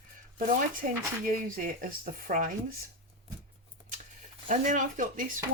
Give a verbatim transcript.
but I tend to use it as the frames. And then I've got this one.